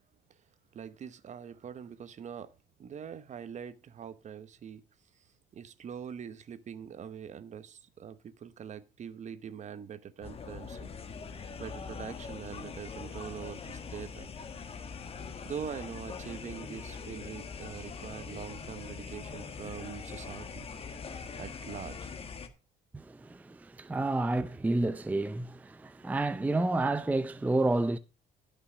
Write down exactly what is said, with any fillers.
Like these are important because you know they highlight how privacy is slowly slipping away unless uh, people collectively demand better transparency, better protection, and better control over this data. Though I know achieving this will re- uh, require long-term dedication from society at large. Ah, I feel the same. And you know, as we explore all this